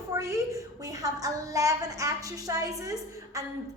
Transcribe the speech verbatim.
for you. We have eleven exercises and